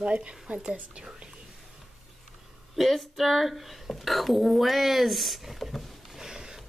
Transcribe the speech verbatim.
Right, what does duty? Mister Quiz.